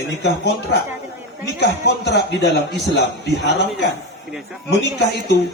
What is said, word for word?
Nikah kontrak. Nikah kontrak di dalam Islam diharamkan. Menikah itu